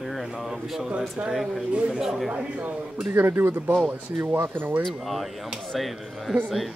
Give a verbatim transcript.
And uh, we showed that today, and we finished the game. What are you going to do with the ball? I see you walking away with it. Oh, uh, yeah, I'm going to save it, man. Save it.